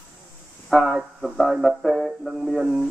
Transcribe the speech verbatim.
ai sầm tai mặt tê nâng miên